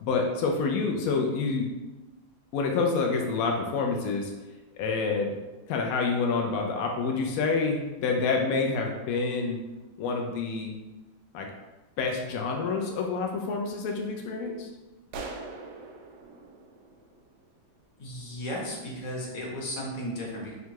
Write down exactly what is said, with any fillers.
But so for you, so you, when it comes to, I guess, the live performances and kind of how you went on about the opera, would you say that that may have been one of the like best genres of live performances that you've experienced? Yes, because it was something different.